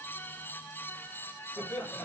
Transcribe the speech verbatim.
(no speech)